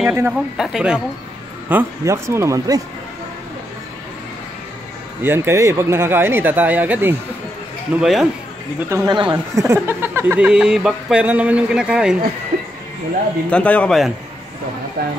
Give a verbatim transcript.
Ingatin ako. Tatay ako. Ha? Yaks mo naman, pre. Yan kayo eh. Pag nakakain eh, tataya agad eh. Ano ba yan? Bigutom na naman. Hindi backfire na naman yung kinakain. Wala din. Saan tayo kabayan?